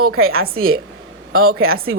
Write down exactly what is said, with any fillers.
Okay, I see it. Okay, I see